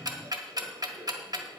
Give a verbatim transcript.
(no speech)